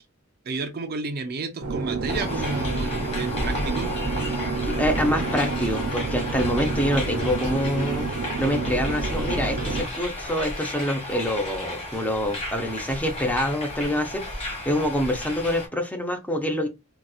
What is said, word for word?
Ayudar como con lineamientos, con materia, como en práctico. Es más práctico, porque hasta el momento yo no tengo como... No me entregaron así como, mira, este es el curso, estos son los, eh, los, como los aprendizajes esperados, esto es lo que va a hacer. Es como conversando con el profe nomás, como que es lo